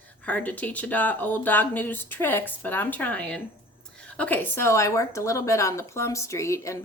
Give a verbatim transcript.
Hard to teach a dog, old dog new tricks, but I'm trying. Okay, so I worked a little bit on the Plum Street, and